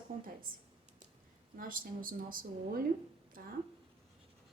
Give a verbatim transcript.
acontece? Nós temos o nosso olho, tá?